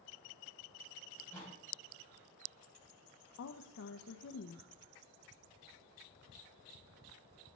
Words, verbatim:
All stars are him.